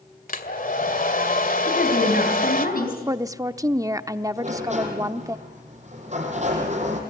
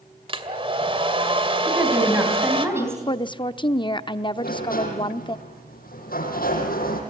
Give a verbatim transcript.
Couldn't agree more. And imagine for this fourteen year, I never discovered one thing.